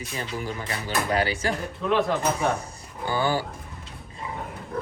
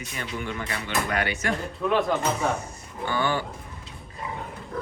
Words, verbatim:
यहाँ बुङ्गुरमा काम गर्नुभएको रहेछ ठुलो छ बच्चा